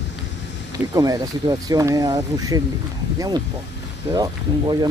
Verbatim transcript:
Qui com'è la situazione a Ruscellina? Vediamo un po', però non voglio